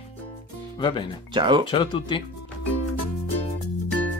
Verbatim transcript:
Va bene. Ciao. Ciao a tutti.